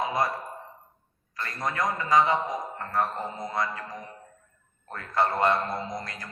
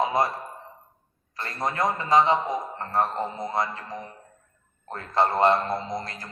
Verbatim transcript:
Allah, telingonya mendengar kok, dengar omongan jemu. Woi, kalau orang ngomongin jemu